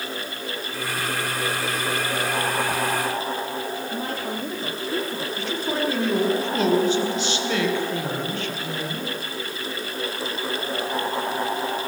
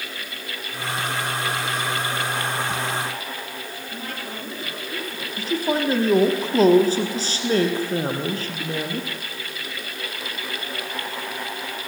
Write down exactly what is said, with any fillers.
Did you find any old clothes of the snake family? She demanded.